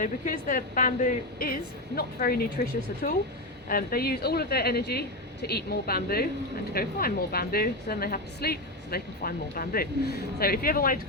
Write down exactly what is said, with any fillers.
So because the bamboo is not very nutritious at all, um, they use all of their energy to eat more bamboo and to go find more bamboo, so then they have to sleep so they can find more bamboo. So if you ever wanted to